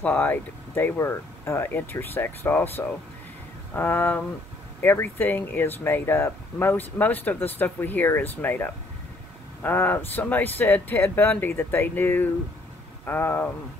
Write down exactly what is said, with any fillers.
applied, they were uh, intersexed also. Um, everything is made up. Most, most of the stuff we hear is made up. Uh, somebody said Ted Bundy, that they knew um,